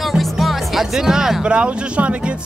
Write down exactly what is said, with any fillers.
No response. I did not, but I was just trying to get